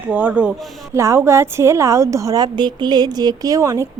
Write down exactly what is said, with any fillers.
বড়। লাউ গাছে লাউ ধরা দেখলে যে কেউ অনেক